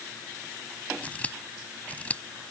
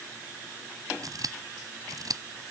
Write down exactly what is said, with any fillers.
(no speech)